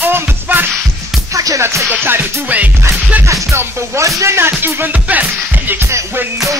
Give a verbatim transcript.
on the spot. How can I take a title you ain't got? You're not number one, you're not even the best, and you can't win no